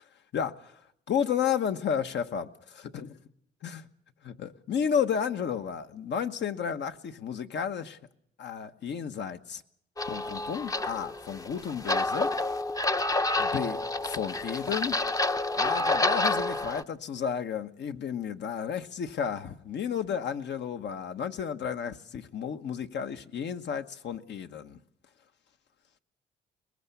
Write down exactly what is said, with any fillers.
Ja, guten Abend, Herr Schäfer. Nino D'Angelo war neunzehnhundertdreiundachtzig musikalisch äh, jenseits Punkt, Punkt, Punkt, A von Gut und Böse, B von Eden. Aber da brauchen Sie nicht weiter zu sagen, ich bin mir da recht sicher. Nino D'Angelo war neunzehnhundertdreiundachtzig mu musikalisch jenseits von Eden.